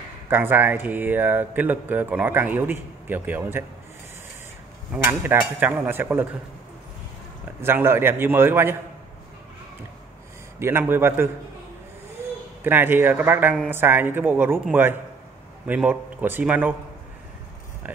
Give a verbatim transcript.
Càng dài thì cái lực của nó càng yếu đi, kiểu kiểu như thế. Nó ngắn thì đạp chắc chắn là nó sẽ có lực hơn. Răng lợi đẹp như mới các bác nhé. Đĩa năm mươi ba tư. Cái này thì các bác đang xài những cái bộ group mười, mười một của Shimano.